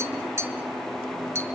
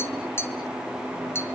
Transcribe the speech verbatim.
(no speech)